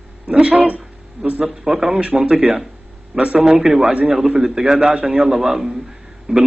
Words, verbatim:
مش هينفع بالظبط. فهو كلام مش منطقي يعني، بس هم ممكن يبقوا عايزين ياخدوه في الاتجاه ده عشان يلا بقى